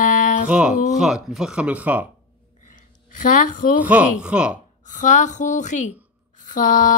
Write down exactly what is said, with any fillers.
خا خا نفخم الخاء. خا خوخي. خا خا. خا خوخي. خا